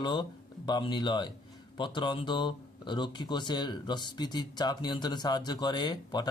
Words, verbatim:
হলো বাম নিলয়। পত্ররন্ধ্র রক্ষী কোষের রসস্ফীতির চাপ নিয়ন্ত্রণে সাহায্য করে।